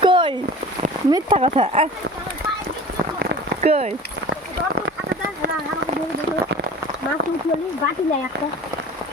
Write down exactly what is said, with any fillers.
কই মিথ্যা কথা কই মাছ উঠিয়ে বাটি নাই একটা